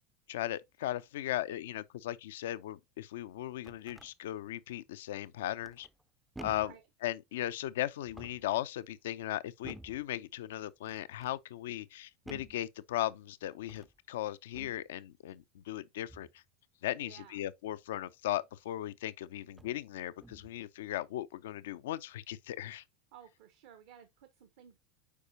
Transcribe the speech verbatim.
Try to try to figure out, uh, you know, because like you said, we're if we what are we gonna do? Just go repeat the same patterns? Uh, and, you know, so definitely we need to also be thinking about if we do make it to another planet, how can we mitigate the problems that we have caused here and and do it different? That needs to be Yeah. a forefront of thought before we think of even getting there because we need to figure out what we're gonna do once we get there. Oh, for sure. We got to put some things